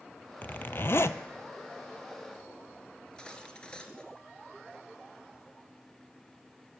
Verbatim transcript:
(no speech)